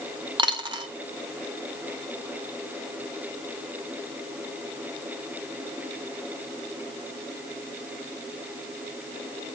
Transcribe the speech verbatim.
(no speech)